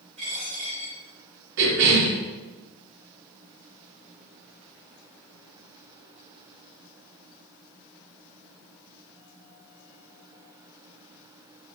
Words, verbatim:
(no speech)